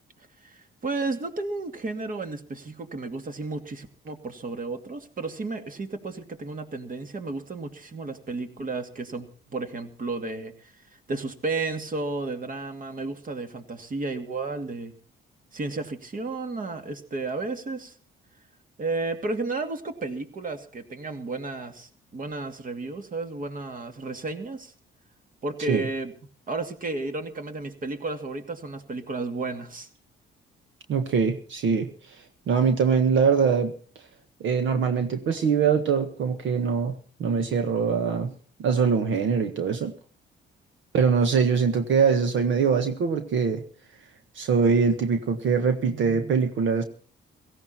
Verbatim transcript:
Pues no tengo un género en específico que me gusta así muchísimo por sobre otros, pero sí, me, sí te puedo decir que tengo una tendencia. Me gustan muchísimo las películas que son, por ejemplo, de, de suspenso, de drama. Me gusta de fantasía igual, de ciencia ficción, a, este, a veces. Eh, pero en general busco películas que tengan buenas, buenas reviews, ¿sabes? Buenas reseñas. Sí. Porque ahora sí que irónicamente mis películas favoritas son las películas buenas. Ok, sí. No, a mí también, la verdad, eh, normalmente pues sí veo todo, como que no, no me cierro a, a solo un género y todo eso. Pero no sé, yo siento que a veces soy medio básico porque soy el típico que repite películas